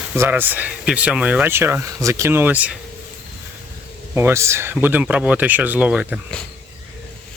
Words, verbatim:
Зараз пів сьомої вечора, закинулись. Ось будемо пробувати щось зловити.